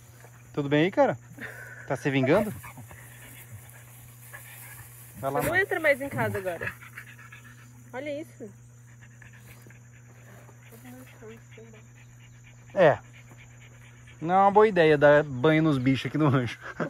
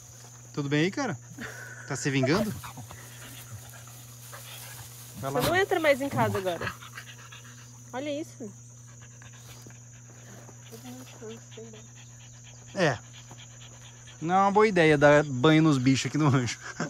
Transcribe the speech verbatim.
Tudo bem aí, cara? Tá se vingando? Vai lá, não entra mais em casa agora. Olha isso. É. Não é uma boa ideia dar banho nos bichos aqui no rancho.